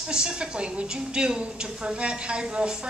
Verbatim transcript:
specifically would you do to prevent hydrofresh